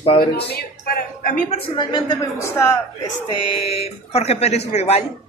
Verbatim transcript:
padres. A mí, para, a mí personalmente me gusta este Jorge Pérez Rival.